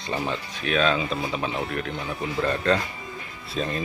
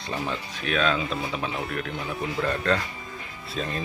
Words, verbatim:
Selamat siang teman-teman audio dimanapun berada. Siang ini